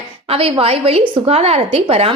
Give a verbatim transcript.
அவை வாய்வழி சுகாதாரத்தை பராமரி